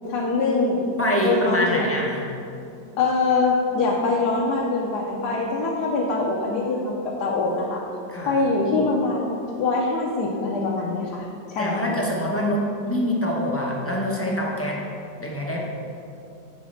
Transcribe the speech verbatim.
ครั้งหนึ่งไปประมาณไหนอ่ะเอ่ออย่าไปร้อนมากเกินไปไปถ้าถ้าเป็นเตาอบอันนี้คือทำกับเตาอบนะคะไปค่ะอยู่ที่ประมาณร้อยห้าสิบอะไรประมาณนี้ค่ะใช่แต่ว่าถ้าเกิดสมมติว่านุชไม่มีเตาอบอะแล้วนุชใช้เตาแก๊สเป็นไงได้